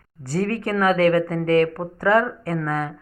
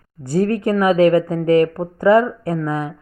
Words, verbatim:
ജീവിക്കുന്ന ദൈവത്തിൻ്റെ പുത്രർ എന്ന്